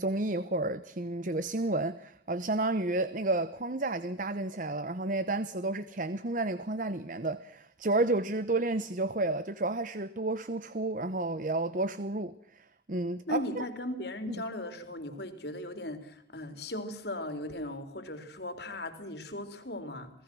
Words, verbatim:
综艺或者听这个新闻，然后就相当于那个框架已经搭建起来了，然后那些单词都是填充在那个框架里面的，久而久之多练习就会了，就主要还是多输出，然后也要多输入。嗯，那你在跟别人交流的时候，你会觉得有点嗯、呃羞涩，有点或者是说怕自己说错吗？